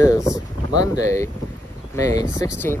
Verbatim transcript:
is Monday, May sixteenth,